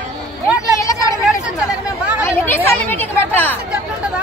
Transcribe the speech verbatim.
ఎన్నిసార్లు మీటింగ్ పెట్టా